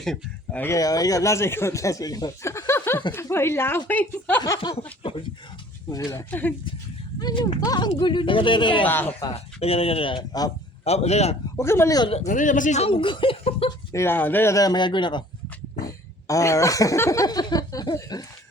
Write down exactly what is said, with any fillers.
Okay, okay, last ikot, last ikot. Wala, wala. Ano ba? Ang gulo na. Teka, teka, teka. Teka, teka, teka. Up, up, dali lang. Huwag kang maligot. Dali lang, masisip. Ang gulo. Dali lang, dali lang, dali lang, may gagawin ako. Ah.